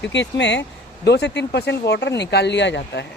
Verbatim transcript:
क्योंकि इसमें दो से तीन परसेंट वाटर निकाल लिया जाता है।